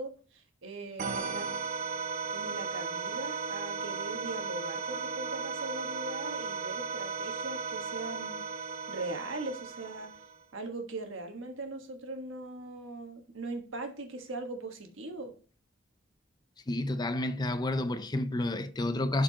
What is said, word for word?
eh, la, en la cabida a querer dialogar con respecto a la seguridad y ver estrategias que sean reales, o sea, algo que realmente a nosotros no, no impacte y que sea algo positivo. Sí, totalmente de acuerdo. Por ejemplo, este otro caso